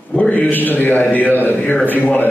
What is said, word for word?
We're used to the idea that here, if you want to